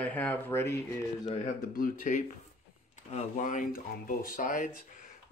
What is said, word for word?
I have ready is I have the blue tape uh, lined on both sides.